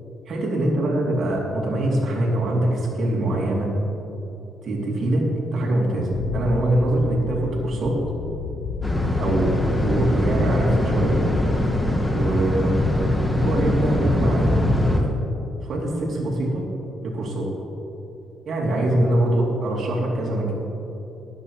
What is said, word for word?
حته ان انت بقى تبقى متميز في حاجه وعندك سكيل معينه ت- تفيدك، ده حاجه ممتازه. انا من وجهه نظري انك تاخد كورسات او تروح يعني على نفسك شويه ويبدا تتعلم شويه ستيبس بسيطه لكورسات. يعني عايز ان انا برضه ارشح لك كذا مكان.